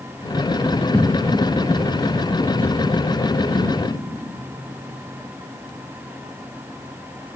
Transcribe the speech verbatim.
(no speech)